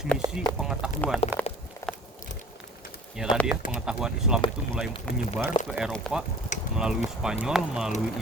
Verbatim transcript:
misi pengetahuan. Ya tadi ya, pengetahuan Islam itu mulai menyebar ke Eropa melalui Spanyol, melalui